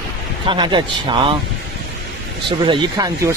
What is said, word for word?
看看这墙，是不是一看就